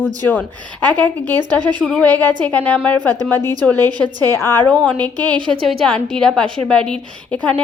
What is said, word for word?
দুজন এক এক গেস্ট আসা শুরু হয়ে গেছে। এখানে আমার ফাতেমা দি চলে এসেছে, আরও অনেকে এসেছে, ওই যে আন্টিরা পাশের বাড়ির। এখানে